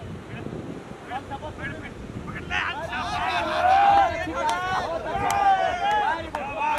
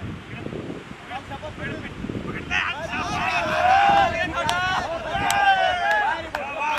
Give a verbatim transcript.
पकड़ ले